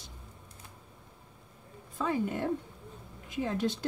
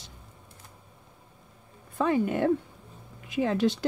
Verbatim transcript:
Fine, Neb. Gee, I just did.